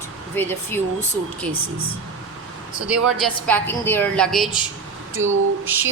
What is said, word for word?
with a few suitcases. So they were just packing their luggage to ship